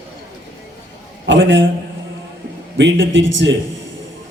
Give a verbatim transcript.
അവന് വീണ്ടും തിരിച്ച്